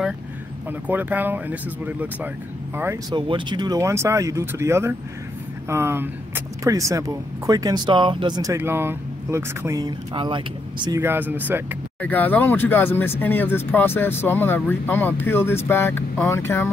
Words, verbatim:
on the quarter panel, and this is what it looks like. All right, so what did you do to one side, you do to the other. Um, it's pretty simple. Quick install, doesn't take long, looks clean. I like it. See you guys in a sec. All right, guys, I don't want you guys to miss any of this process, so I'm gonna re I'm gonna peel this back on camera.